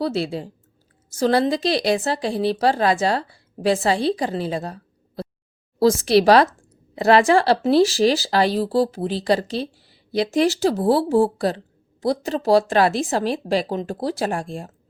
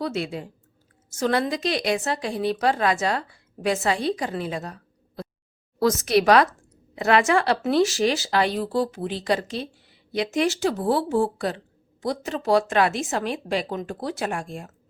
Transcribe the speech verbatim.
को दे दें। सुनंद के ऐसा कहने पर राजा वैसा ही करने लगा। उसके बाद राजा अपनी शेष आयु को पूरी करके यथेष्ट भोग भोग कर पुत्र पौत्र आदि समेत बैकुंठ को चला गया।